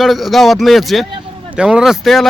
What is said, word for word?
गावात यायचे, त्यामुळे रस्त्याला